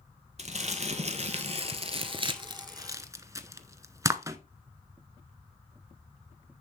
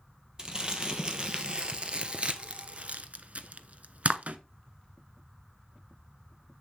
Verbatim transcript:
(no speech)